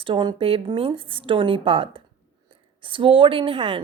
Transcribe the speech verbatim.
Stone paved means stony path. Sword in hand.